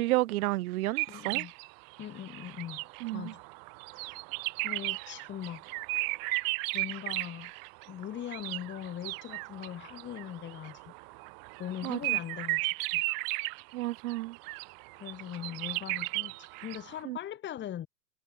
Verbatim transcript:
전력이랑 유연성? 응응응응. 음. 어. 근데 지금 막 뭔가 무리한 운동, 웨이트 같은 걸 하기에는 내가 아직 몸이 맞아. 회복이 안 돼가지고. 맞아. 그래서 그냥 요가를 끊었지. 근데 살을 빨리 빼야 되는데.